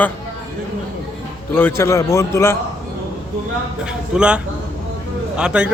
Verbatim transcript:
तुला विचारलं मोहन, तुला तुला आता इकडे